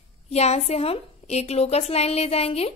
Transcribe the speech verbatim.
यहाँ से हम एक लोकस लाइन ले जाएंगे